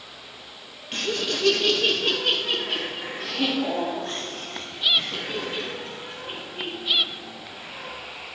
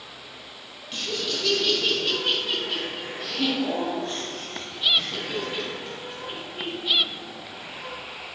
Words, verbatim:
Oh.